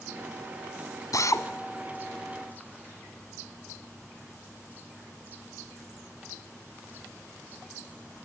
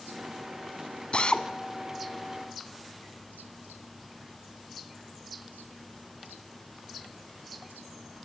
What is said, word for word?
(no speech)